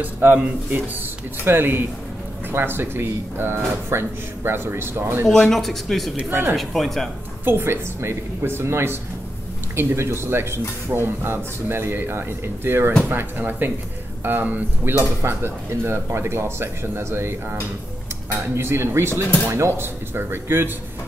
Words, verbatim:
Um, it's it's fairly classically uh, French brasserie style. Although not exclusively French, no, no. we should point out. Four-fifths, maybe, with some nice individual selections from uh, the sommelier uh, in, in Dira, in fact. And I think um, we love the fact that in the by the glass section there's a, um, a New Zealand Riesling. Why not? It's very, very good.